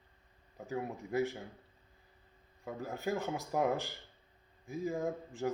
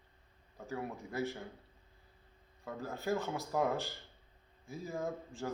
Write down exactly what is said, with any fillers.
تعطيهم موتيفيشن. فبال ألفين وخمسطعش هي